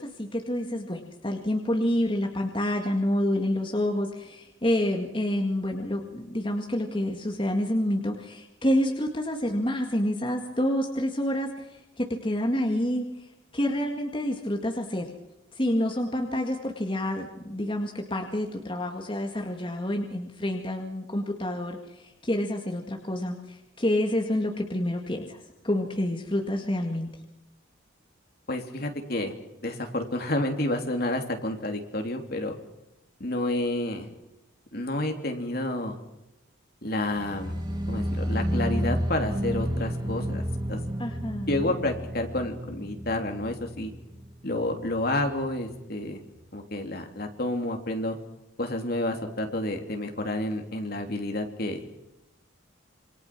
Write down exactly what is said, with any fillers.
así que tú dices, bueno, está el tiempo libre, la pantalla, no duelen los ojos, eh, eh, bueno, lo, digamos que lo que suceda en ese momento, ¿qué disfrutas hacer más en esas dos, tres horas que te quedan ahí? ¿Qué realmente disfrutas hacer? Si no son pantallas, porque ya digamos que parte de tu trabajo se ha desarrollado en, en frente a un computador, quieres hacer otra cosa, ¿qué es eso en lo que primero piensas? ¿Cómo que disfrutas realmente? Pues fíjate que desafortunadamente iba a sonar hasta contradictorio, pero no he, no he tenido la, ¿cómo decirlo?, la claridad para hacer otras cosas. Entonces, Ajá. llego a practicar con, con mi guitarra, ¿no? Eso sí, lo, lo hago, este, como que la, la tomo, aprendo cosas nuevas o trato de, de mejorar en, en la habilidad que,